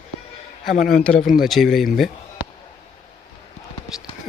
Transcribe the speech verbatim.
Hemen ön tarafını da çevireyim bir. İşte